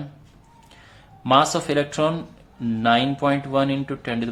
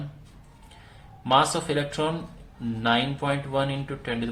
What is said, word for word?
Mass of electron nine point one into ten to the